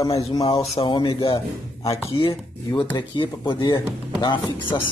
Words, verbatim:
Mais uma alça ômega aqui e outra aqui para poder dar uma fixação.